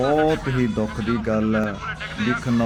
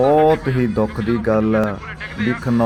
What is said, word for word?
ਬਹੁਤ ਹੀ ਦੁੱਖ ਦੀ ਗੱਲ ਹੈ ਵੀ